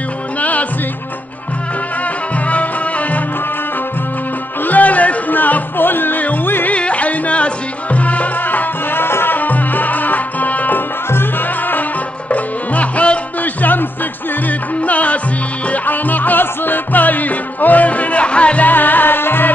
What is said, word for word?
وناسي ليلتنا فل وحناسي ما حبش امسك سيرة ناسي عن عصر طيب وابن حلال